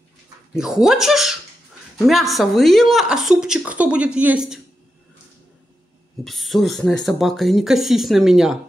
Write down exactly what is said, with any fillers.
Не хочешь? Мясо выела, а супчик кто будет есть? Бессовестная собака, и не косись на меня.